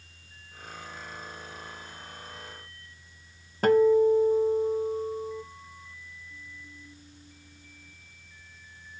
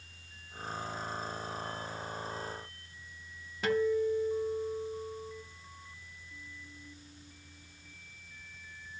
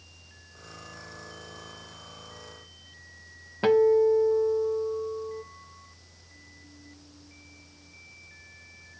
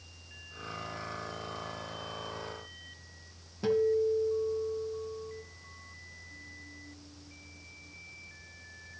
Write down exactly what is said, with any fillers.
(no speech)